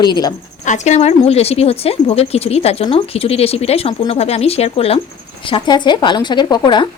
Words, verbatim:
দিয়ে দিলাম। আজকের আমার মূল রেসিপি হচ্ছে ভোগের খিচুড়ি, তার জন্য খিচুড়ি রেসিপিটাই সম্পূর্ণভাবে আমি শেয়ার করলাম। সাথে আছে পালং শাকের পকোড়া